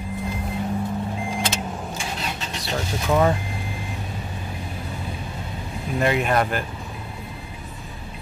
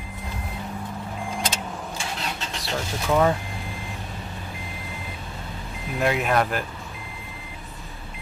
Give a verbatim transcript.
Start the car. And there you have it.